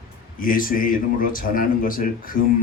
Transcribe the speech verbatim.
예수의 이름으로 전하는 것을 금